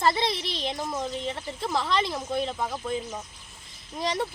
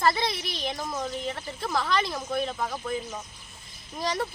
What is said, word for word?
சதுரகிரி என்னும் ஒரு இடத்திற்கு மகாலிங்கம் கோயிலை பார்க்க போயிருந்தோம். இங்கே வந்து